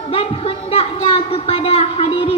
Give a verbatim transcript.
dan hendaknya kepada hadirin